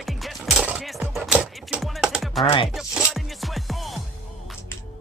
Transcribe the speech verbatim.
All right.